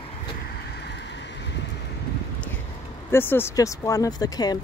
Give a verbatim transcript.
This is just one of the camp